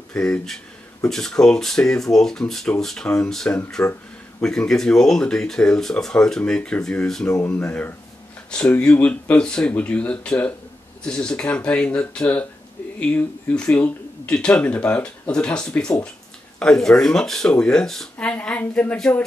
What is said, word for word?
page, which is called Save Walthamstow Town Centre. We can give you all the details of how to make your views known there. So you would both say, would you, that uh, this is a campaign that uh, you, you feel determined about and that has to be fought? I yes. very much so, yes. And, and the majority